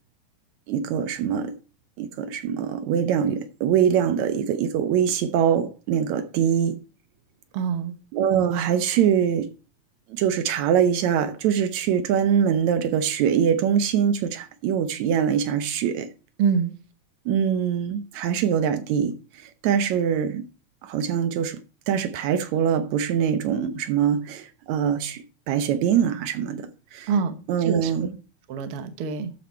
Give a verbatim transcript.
一个什么一个什么微量元微量的一个一个微细胞那个滴。哦。呃，还去就是查了一下，就是去专门的这个血液中心去查，又去验了一下血。嗯。嗯，还是有点儿低，但是好像就是但是排除了不是那种什么，呃，血白血病啊什么的。哦，这个是嗯。除了的，对。